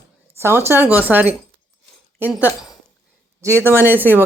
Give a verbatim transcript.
సంవత్సరానికి ఒకసారి ఇంత జీతం అనేసి